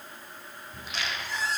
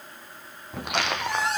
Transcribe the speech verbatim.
(no speech)